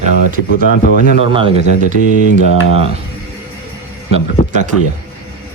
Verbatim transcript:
uh, di putaran bawahnya normal guys ya, jadi nggak nggak berbit lagi ya.